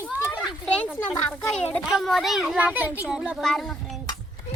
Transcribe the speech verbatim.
friends நம்ம அக்கா எடுக்கும்போதே இதுதான் ஃப்ரெண்ட்ஸ் பாருங்க ஃப்ரெண்ட்ஸ்